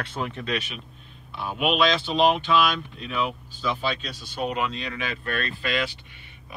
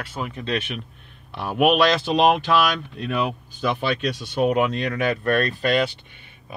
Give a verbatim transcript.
excellent condition. Uh, won't last a long time. You know, stuff like this is sold on the internet very fast.